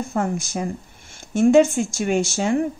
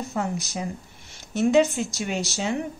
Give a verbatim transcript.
function. In that situation,